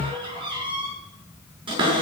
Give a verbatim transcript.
(no speech)